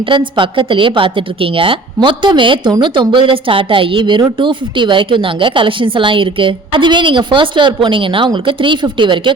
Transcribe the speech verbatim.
Entrance பக்கத்திலேயே பாத்துட்டு இருக்கீங்க. மொத்தமே தொண்ணூத்தி ஒன்பதுல ஸ்டார்ட் ஆகி வெறும் டூ பிப்டி வரைக்கும் தாங்க கலெக்ஷன்ஸ் எல்லாம் இருக்கு. அதுவே நீங்க ஃபர்ஸ்ட் ஃப்ளோர் போனீங்கன்னா உங்களுக்கு த்ரீ பிப்டி வரைக்கும்